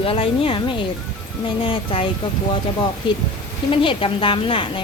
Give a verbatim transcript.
อะไรเนี่ยแม่เอกไม่แน่ใจก็กลัวจะบอกผิดที่มันเห็ดดำๆน่ะใน